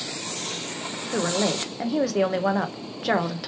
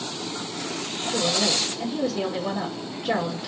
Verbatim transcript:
Everyone late, and he was the only one up. Gerald